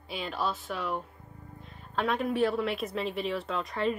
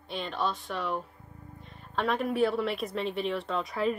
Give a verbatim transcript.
And also, I'm not going to be able to make as many videos, but I'll try to